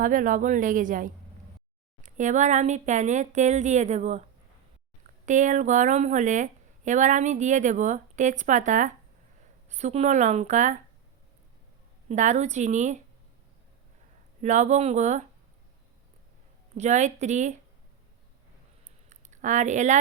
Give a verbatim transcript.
ভাবে লবণ লেগে যায়। এবার আমি প্যানে তেল দিয়ে দেব। তেল গরম হলে এবার আমি দিয়ে দেব তেজপাতা, শুকনো লঙ্কা, দারুচিনি, লবঙ্গ, জয়ত্রী আর এলাচ